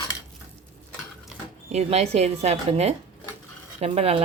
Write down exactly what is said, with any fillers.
இது மாதிரி செய்து சாப்பிடுங்க. ரொம்ப நல்லா